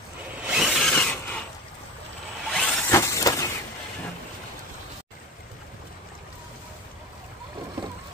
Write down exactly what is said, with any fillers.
(no speech)